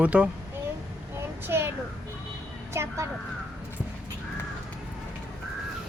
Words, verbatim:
నువ్వుతో చెప్పను.